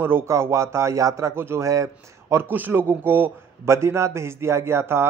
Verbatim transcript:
रोका हुआ था यात्रा को जो है, और कुछ लोगों को बद्रीनाथ भेज दिया गया था।